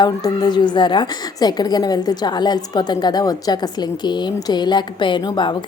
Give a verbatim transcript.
ఉంటుందో చూసారా. సో ఎక్కడికైనా వెళ్తే చాలా అలసిపోతాం కదా, వచ్చాక అసలు ఇంకేం చేయలేకపోయాను. బావకి